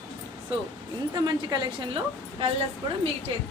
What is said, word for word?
so ఇంత మంచి కలెక్షన్లో కలర్స్ కూడా మీకు